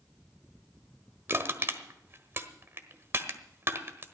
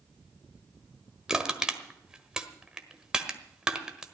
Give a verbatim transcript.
(no speech)